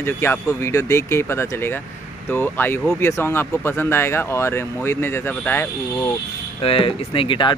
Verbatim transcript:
जो कि आपको वीडियो देख के ही पता चलेगा। तो आई होप ये सॉन्ग आपको पसंद आएगा। और मोहित ने जैसा बताया वो इसने गिटार